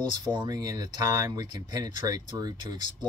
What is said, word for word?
forming in a time we can penetrate through to explore